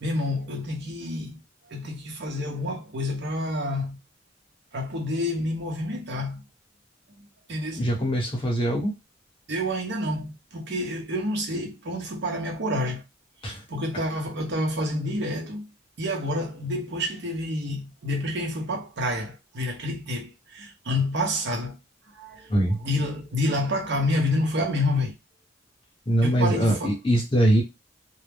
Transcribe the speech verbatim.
Meu irmão, eu tenho que, eu tenho que fazer alguma coisa para para poder me movimentar, entendeu? Já começou a fazer algo? Eu ainda não, porque eu, eu não sei para onde foi parar minha coragem, porque eu tava, eu tava fazendo direto e agora, depois que teve, depois que a gente foi pra praia, veio aquele tempo, ano passado, Foi. de, de lá pra cá, minha vida não foi a mesma, velho. Não, Eu mas parei de, ah, fa- i- isso daí.